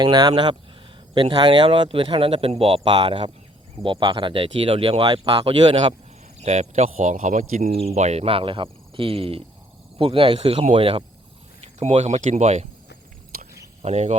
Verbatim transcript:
แทงน้ำนะครับเป็นทางน้ำแล้วเป็นทางนั้นจะเป็นบ่อปลานะครับบ่อปลาขนาดใหญ่ที่เราเลี้ยงไว้ปลาก็เยอะนะครับแต่เจ้าของเขามากินบ่อยมากเลยครับที่พูดง่ายคือขโมยนะครับขโมยเขามากินบ่อยอันนี้ก็